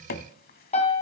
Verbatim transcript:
(no speech)